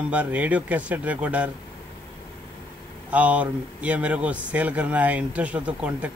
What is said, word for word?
Number radio cassette recorder, और ये मेरे को सेल करना है। इंटरेस्ट हो तो कांटेक्ट